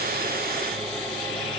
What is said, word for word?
(no speech)